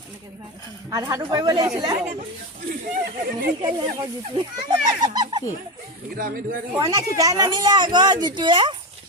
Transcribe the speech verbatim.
আধাটো কৰিব লাগিছিলে কইনা খিটাই নানিলে আকৌ জিতুৱে